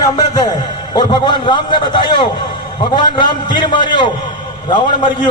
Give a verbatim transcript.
अमृत है। और भगवान राम ने बतायो, भगवान राम तीर मारियो, रावण मर गयो।